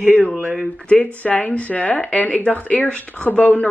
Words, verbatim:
Heel leuk. Dit zijn ze. En ik dacht eerst gewoon